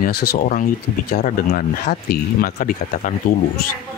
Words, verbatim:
seseorang itu bicara dengan hati, maka dikatakan tulus.